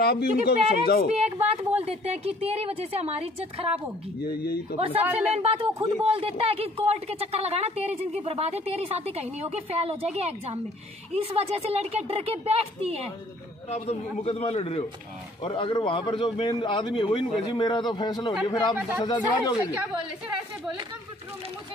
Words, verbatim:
आप भी उनको समझाओ। भी एक बात बोल देते हैं कि तेरी वजह से हमारी इज्जत खराब होगी, ये यही तो। और सबसे मेन बात वो खुद बोल देता है कि कोर्ट के चक्कर लगाना तेरी जिंदगी बर्बाद है, तेरी शादी कहीं नहीं होगी, फेल हो जाएगी एग्जाम में। इस वजह से लड़के डर के बैठती है। आप तो मुकदमा लड़ रहे हो और अगर वहाँ पर जो मेन आदमी है वही नहीं, मेरा तो फैसला हो गया, फिर आप सजा दिला दोगे। क्या बोले सर, ऐसे बोले कंप्यूटर में